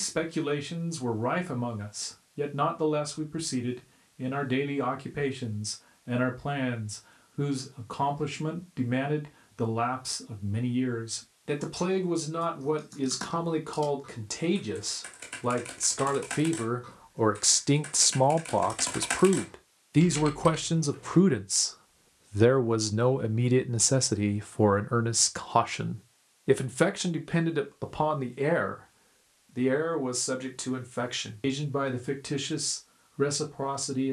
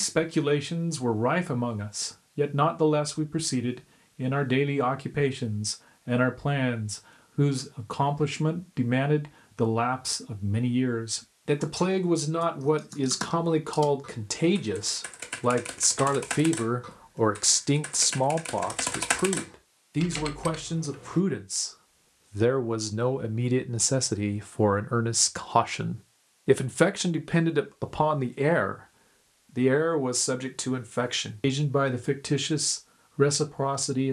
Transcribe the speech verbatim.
Speculations were rife among us, yet not the less we proceeded in our daily occupations and our plans, whose accomplishment demanded the lapse of many years. That the plague was not what is commonly called contagious, like scarlet fever or extinct smallpox, was proved. These were questions of prudence. There was no immediate necessity for an earnest caution. If infection depended upon the air, the air was subject to infection, occasioned by the fictitious reciprocity